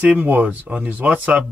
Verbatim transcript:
same words on his WhatsApp